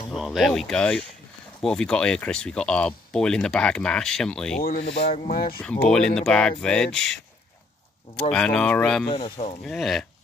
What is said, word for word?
Oh, there oh. we go. What have we got here, Chris? We got our boil in the bag mash, haven't we? Boil in the bag mash. Boil, boil in, in the bag, bag veg. veg. And our um, yeah.